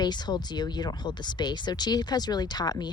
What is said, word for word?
space holds you, you don't hold the space. So Chief has really taught me